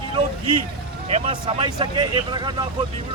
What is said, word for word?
kilo ઘી એમાં સમાઈ શકે એ પ્રકારનો આખો દીવડો